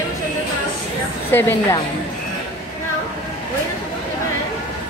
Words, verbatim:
Seven round.